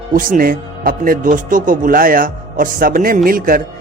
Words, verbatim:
उसने अपने दोस्तों को बुलाया और सबने मिलकर